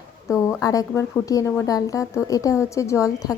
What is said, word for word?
তো আর একবার ফুটিয়ে নেব ডালটা। তো এটা হচ্ছে জল থাক